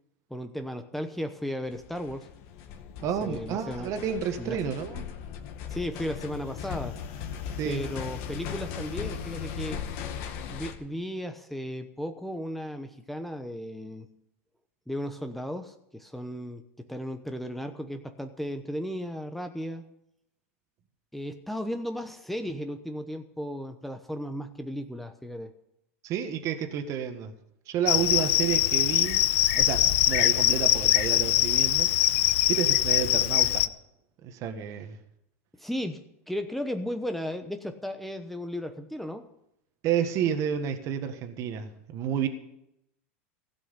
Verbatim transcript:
por un tema de nostalgia, fui a ver Star Wars. Oh, eh, ah, semana, ahora que hay un reestreno, ¿no? Sí, fui la semana pasada. Sí. Pero películas también, fíjate que vi, vi hace poco una mexicana de, de unos soldados que son que están en un territorio narco que es bastante entretenida, rápida. He estado viendo más series el último tiempo en plataformas más que películas, fíjate. ¿Sí? ¿Y qué, qué estuviste viendo? Yo la última serie que vi, o sea, no la vi completa porque todavía la tengo que seguir viendo. ¿Viste esa serie de Eternauta? Esa que... Sí, creo, creo que es muy buena. De hecho, está, es de un libro argentino, ¿no? Eh, sí, es de una historieta argentina. Muy